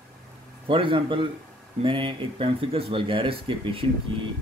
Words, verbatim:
for example मैंने एक pemphigus vulgaris के पेशेंट की